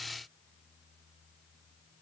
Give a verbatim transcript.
(no speech)